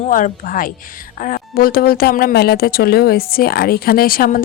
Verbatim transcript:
আর ভাই। আর বলতে বলতে আমরা মেলাতে চলেও এসেছি। আর এখানে এসে আমাদের